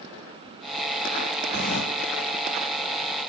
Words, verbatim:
(no speech)